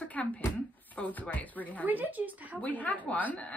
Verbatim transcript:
for camping folds away. It's really handy. We did used to have we one. We had one.